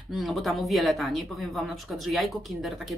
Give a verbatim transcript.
bo tam o wiele taniej. Powiem Wam na przykład, że jajko Kinder takie